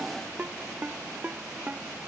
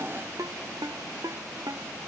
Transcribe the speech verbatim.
(no speech)